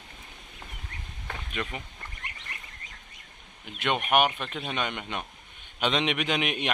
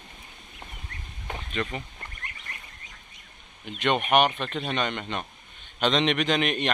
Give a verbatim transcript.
شوفوا الجو حار فكلها نايمة هنا. هذني بدني يعني